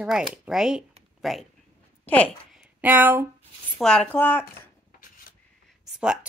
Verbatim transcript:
Right, right, right. Okay, now splat o'clock, splat